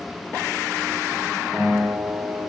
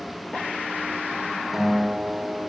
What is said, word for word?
(no speech)